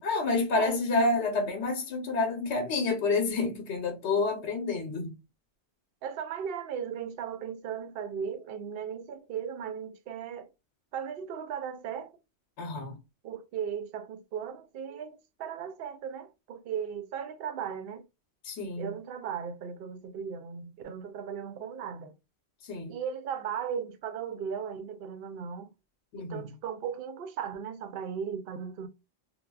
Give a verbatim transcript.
Ah, mas parece já, já tá bem mais estruturada do que a minha, por exemplo, que eu ainda tô aprendendo. É só uma ideia mesmo que a gente estava pensando em fazer, a gente não é nem certeza, mas a gente quer fazer de tudo para dar certo, Aham. porque a gente está com os planos e a gente espera dar certo, né? Porque só ele trabalha, né? Eu Sim, não trabalho, eu falei pra você que eu não, eu não tô trabalhando com nada. E sim. ele trabalha, a gente paga aluguel ainda, querendo ou não. Então, Uhum. tipo, é um pouquinho puxado, né? Só pra ele fazer tudo.